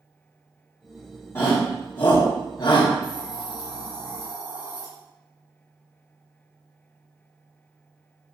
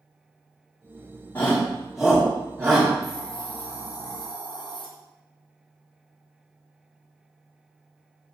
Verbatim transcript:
(no speech)